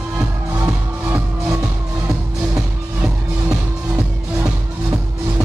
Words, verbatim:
(no speech)